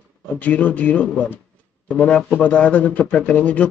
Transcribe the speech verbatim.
और zero zero one. तो मैंने आपको बताया था जब चैप्टर करेंगे जो